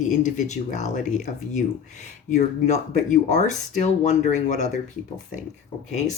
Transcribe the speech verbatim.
the individuality of you. You're not, but you are still wondering what other people think. Okay.